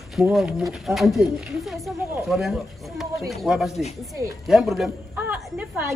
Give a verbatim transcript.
Murah, entier. Isso é só murah. Ça va bien? Ouais, Basti. Il y a un problème? Ah, ne pas.